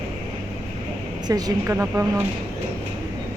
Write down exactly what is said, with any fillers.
Ця жінка, напевно,